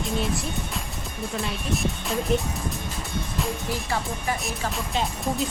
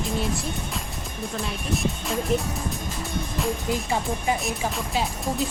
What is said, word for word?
নিয়েছি দুটো নাইটি। তবে এই এই কাপড়টা এই কাপড়টা খুবই